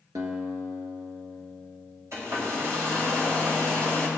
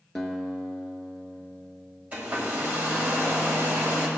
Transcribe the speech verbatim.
(no speech)